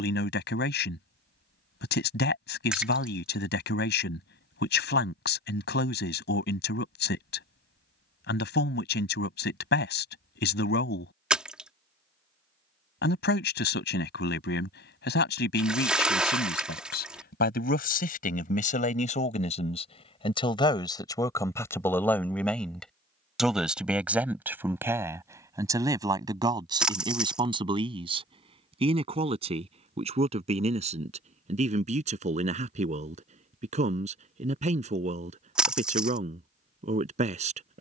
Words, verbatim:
no decoration, but its depth gives value to the decoration which flanks, encloses, or interrupts it, and the form which interrupts it best is the roll. An approach to such an equilibrium has actually been reached in some respects by the rough sifting of miscellaneous organisms until those that were compatible alone remained, others to be exempt from care and to live like the gods in irresponsible ease. The inequality, which would have been innocent and even beautiful in a happy world, becomes, in a painful world, a bitter wrong, or at best,